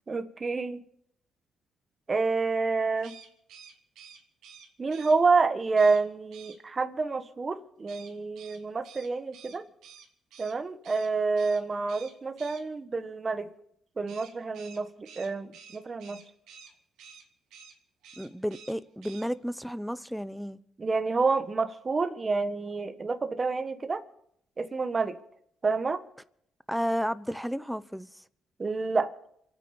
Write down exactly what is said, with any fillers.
اوكي. آه مين هو يعني حد مشهور يعني ممثل يعني وكده، تمام، آه معروف مثلا بالملك في المسرح المصري، آه المسرح المصري. بالايه بالملك مسرح المصري يعني ايه؟ يعني هو مشهور يعني اللقب بتاعه يعني كده، اسمه الملك، فاهمة؟ آه عبد الحليم حافظ. لا.